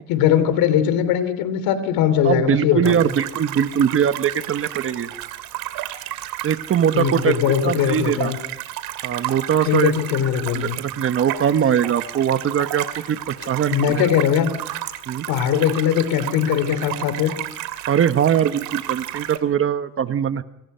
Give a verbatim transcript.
कि गर्म कपड़े ले चलने पड़ेंगे कि अपने साथ की काम चल जाएगा? बिल्कुल यार, बिल्कुल बिल्कुल यार, लेके चलने पड़ेंगे। एक तो मोटा कोट नहीं लेना, हाँ मोटा सा एक रख लेना, वो काम आएगा आपको। वहाँ पे जाके आपको फिर पछताना नहीं। मैं क्या कह रहा हूँ, पहाड़ों पे चले तो कैंपिंग करेंगे साथ साथ में। अरे हाँ यार बिल्कुल, कैंपिंग का तो मेरा काफी मन है।